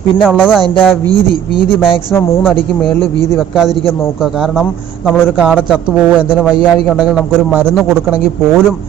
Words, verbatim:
പിന്നെ ഉള്ളത് അതിൻ്റെ വീതി വീതി മാക്സിമം മൂന്നടിക്ക് മുകളിൽ വീതി വെക്കാതിരിക്കാൻ നോക്കുക. കാരണം നമ്മളൊരു കാട ചത്തുപോകുമോ എന്തെങ്കിലും വയ്യാഴിക ഉണ്ടെങ്കിൽ നമുക്കൊരു മരുന്ന് കൊടുക്കണമെങ്കിൽ പോലും